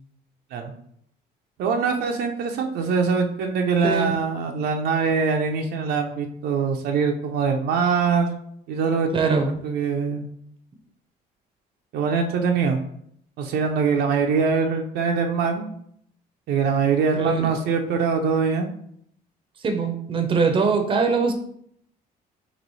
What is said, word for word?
claro. Pero bueno, deja de ser interesante, o sea, esa cuestión de que Sí, la, la nave alienígena la han visto salir como del mar y todo lo que yo claro. encuentro que igual es entretenido, considerando que la mayoría del planeta es mar y que la mayoría del mar no ha Eh, sido explorado todavía. sí, pues, dentro de todo cabe la posibilidad.